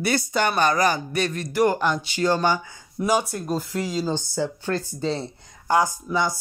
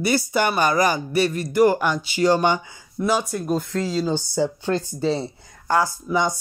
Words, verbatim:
This time around, Davido and Chioma, nothing go fit, you know, separate them. As na